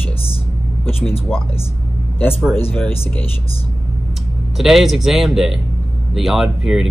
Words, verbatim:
which means wise. Desperate is very sagacious. Today is exam day. The odd period